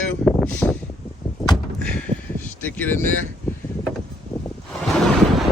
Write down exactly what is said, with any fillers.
Stick it in there.